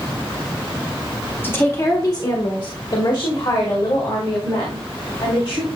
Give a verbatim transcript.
To take care of these animals, the merchant hired a little army of men, and the troop